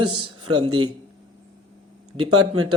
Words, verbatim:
From the Department